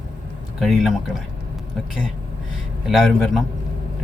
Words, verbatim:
കഴിയില്ല മക്കളെ. ഓക്കെ, എല്ലാവരും വരണം.